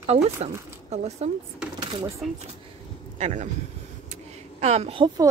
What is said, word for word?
Alyssum. Alyssums? Alyssums? I don't know. Um, hopefully